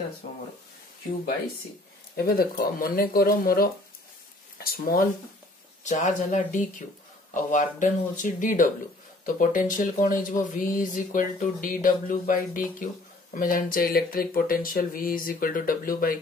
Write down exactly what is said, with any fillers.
Q by C एबे देखो मने करो मोर स्मॉल चार्ज हला dq और वर्क डन होची dw तो पोटेंशियल कोन हे जबो v is equal to dw by dq हमें जान electric potential v is equal to w by